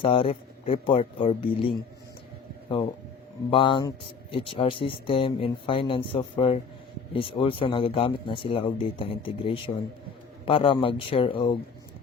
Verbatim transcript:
sa report or billing. So, banks, H R system, and finance software is also nagagamit na sila og data integration para mag-share og